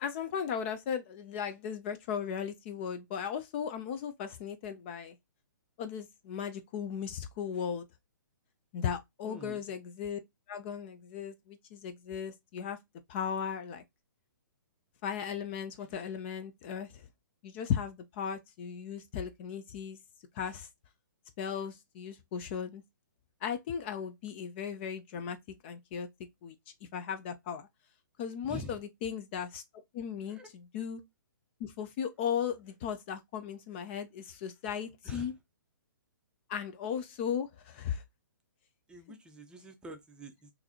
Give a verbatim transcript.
At some point, I would have said like this virtual reality world, but I also I'm also fascinated by all this magical, mystical world that Hmm. ogres exist, dragon exist, witches exist. You have the power, like fire elements, water element, earth. You just have the power to use telekinesis, to cast spells, to use potions. I think I would be a very, very dramatic and chaotic witch if I have that power. Because most of the things that are stopping me to do, to fulfill all the thoughts that come into my head is society and also Eh, which is it? Which thought is it?